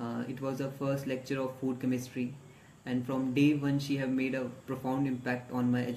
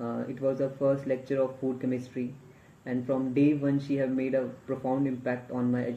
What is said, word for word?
Uh, it was her first lecture of food chemistry, and from day one she have made a profound impact on my education.